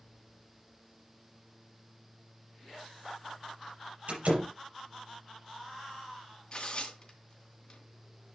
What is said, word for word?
(no speech)